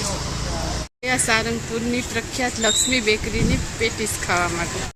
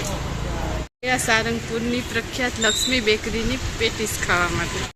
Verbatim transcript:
સારંગપુરની પ્રખ્યાત લક્ષ્મી બેકરીની પેટીસ ખાવા માટે